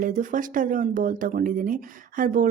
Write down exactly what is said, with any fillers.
ಇದು ಫಸ್ಟ್ ಆದರೆ ಒಂದು ಬೌಲ್ ತೊಗೊಂಡಿದ್ದೀನಿ. ಆ ಬೌಲ್